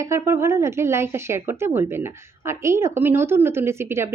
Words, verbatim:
দেখার পর ভালো লাগলে লাইক আর শেয়ার করতে ভুলবেন না। আর এই রকমই নতুন নতুন রেসিপির